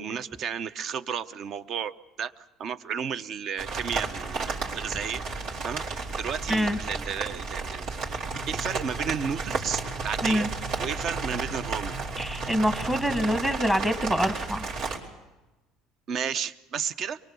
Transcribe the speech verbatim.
ومناسبة يعني انك خبرة في الموضوع ده، اما في علوم الكيمياء الغذائية، تمام؟ دلوقتي ال- ال- ال- ال- ايه الفرق ما بين النودلز العادية مم. وايه الفرق ما بين الرامن؟ المفروض النودلز العادية بتبقى أرفع. ماشي بس كده؟